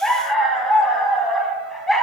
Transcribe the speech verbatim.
(no speech)